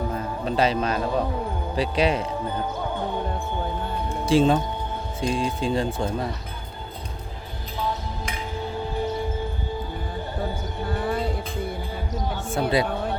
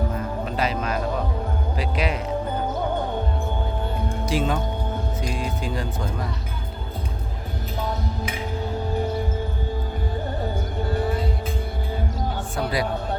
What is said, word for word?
บันไดมาแล้วก็ไปแก้นะครับจริงเนาะสีสีเงินสวยมากสำเร็จ